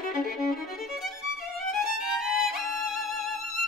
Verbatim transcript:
(no speech)